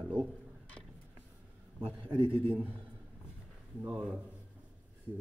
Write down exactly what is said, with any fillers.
Hello. What edited in in our